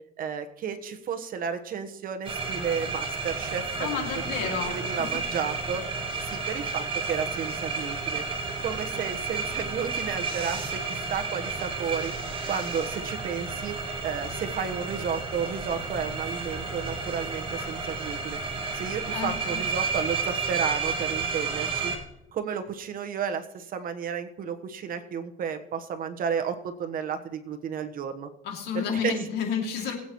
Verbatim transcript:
ehm, che ci fosse la recensione stile MasterChef, No, ma capito, di quello che davvero? veniva mangiato sì, per il fatto che era senza glutine. Come se il senza glutine alterasse chissà quali sapori, quando se ci pensi, ehm, se fai un risotto, un risotto è un alimento naturalmente senza glutine. Se io ti faccio un Ecco. risotto allo zafferano, per intenderci, come lo cucino io è la stessa maniera in cui lo cucina chiunque possa mangiare otto tonnellate di glutine al giorno, perché Assolutamente, non ci son